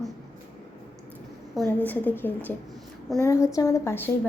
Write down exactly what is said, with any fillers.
ওনাদের সাথে খেলছে। ওনারা হচ্ছে আমাদের পাশেই